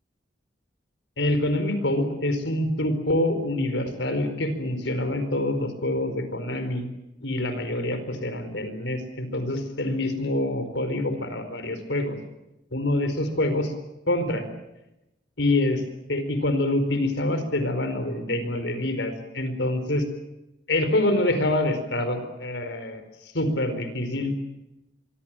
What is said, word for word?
El Konami Code es un truco universal que funcionaba en todos los juegos de Konami y la mayoría pues eran del N E S. Entonces es el mismo código para varios juegos. Uno de esos juegos, Contra. Y este, y cuando lo utilizabas te daba noventa y nueve vidas. Entonces, el juego no dejaba de estar eh, súper difícil.